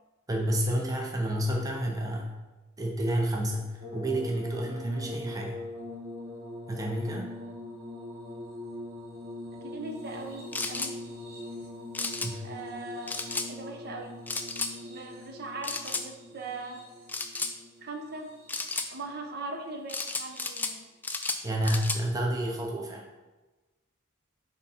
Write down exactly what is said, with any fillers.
طيب بس لو انت عارفة ان المسار بتاعه هيبقى اتجاه الخمسة، وبإيدك انك تقفي ما تعملش اي حاجة، هتعملي كده؟ اكيد لسه قوي تمام. آه حاجة وحشة قوي. م- مش عارفة بس آه خمسة. ما هخ- هروح للبيت هعمل ايه يعني. يعني هت- هتاخدي خطوة فعلا.